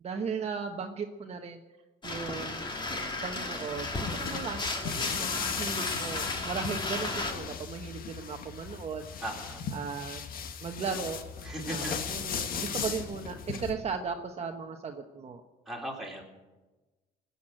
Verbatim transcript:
Dahil nabanggit mo na rin yung panonood, isa na lang sa mga hilig ko, marahil gano'n din ako na 'pag mahilig din naman ako manood Oo. at maglaro, ah, gusto ko din muna interesado ako sa mga sagot mo. Ah, okey, um